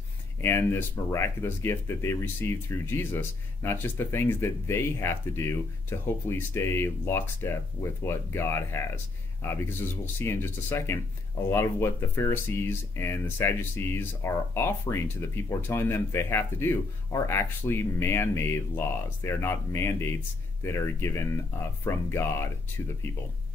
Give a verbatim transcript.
and this miraculous gift that they receive through Jesus, not just the things that they have to do to hopefully stay lockstep with what God has. Uh, because as we'll see in just a second, a lot of what the Pharisees and the Sadducees are offering to the people, or telling them they have to do, are actually man-made laws. They are not mandates that are given uh, from God to the people.